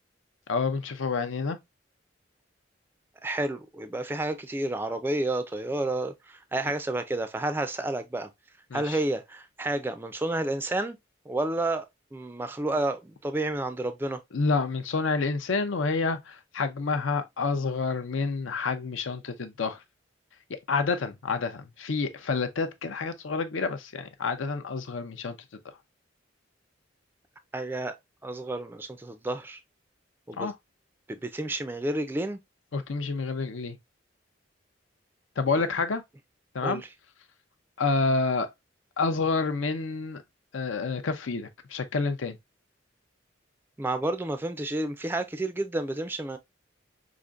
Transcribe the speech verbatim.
اه بنشوفها بعينينا. حلو، يبقى في حاجات كتير، عربية، طيارة، أي حاجة شبه كده. فهل هسألك بقى، هل ماشي. هي حاجة من صنع الإنسان ولا مخلوقة طبيعي من عند ربنا؟ لا، من صنع الإنسان، وهي حجمها أصغر من حجم شنطة الظهر. يعني عادة عادة في فلتات كده، حاجات صغيرة كبيرة، بس يعني عادة أصغر من شنطة الظهر. حاجة أصغر من شنطة الظهر، اه. وبتمشي من غير رجلين. وبتمشي من غير رجلين. طب أقول لك حاجة. تمام. قولي. آه أصغر من آه آه، كف إيدك. مش هتكلم تاني. ما برضو ما فهمتش ايه، في حاجات كتير جدا بتمشي